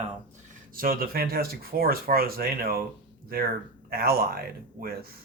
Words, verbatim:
now. So the Fantastic Four, as far as they know, they're allied with